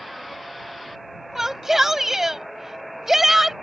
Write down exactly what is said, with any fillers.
will kill you. Get out!